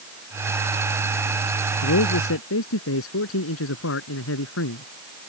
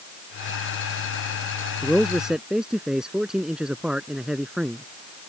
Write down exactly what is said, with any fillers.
The rolls will set face-to-face fourteen inches apart in a heavy frame.